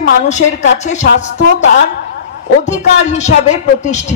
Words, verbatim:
মানুষের কাছে স্বাস্থ্য তার অধিকার হিসাবে প্রতিষ্ঠিত।